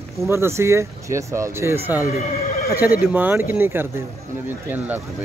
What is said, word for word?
उम्र दसी है छे साल छे साल दी। अच्छा, दी डिमांड किन्नी करदे हो? तीन लाख रुपए